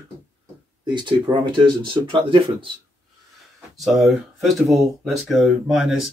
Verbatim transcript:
these two parameters and subtract the difference. So first of all, let's go minus